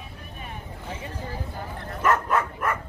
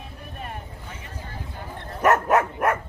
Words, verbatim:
(no speech)